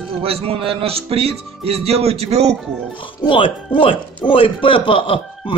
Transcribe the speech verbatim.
возьму, наверное, шприц и сделаю тебе укол. Ой, ой, ой, Пеппа,